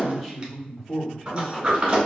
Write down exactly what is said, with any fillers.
which she was looking forward to.